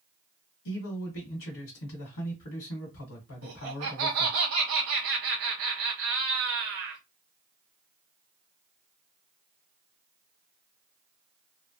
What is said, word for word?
Evil would be introduced into the honey-producing republic by the power of a